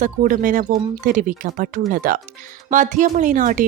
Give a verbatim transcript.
நடத்தக்கூடும் எனவும் தெரிவிக்கப்பட்டுள்ளது. மத்திய மலைநாட்டின்